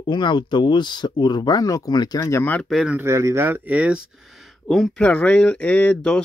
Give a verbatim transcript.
un autobús urbano, como le quieran llamar, pero en realidad es un Plarail E